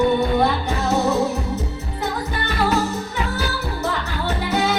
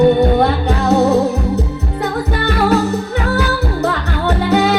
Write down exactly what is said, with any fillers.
ตัวเก่า